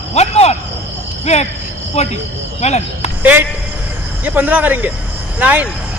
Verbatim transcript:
One more. Wait. Forty. Well done. Eight. ये पंद्रह करेंगे. Nine.